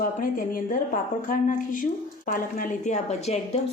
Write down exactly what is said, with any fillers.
આપણે તેની અંદર પાપડ ખાંડ નાખીશું. પાલકના લીધે આ ભજીયા એકદમ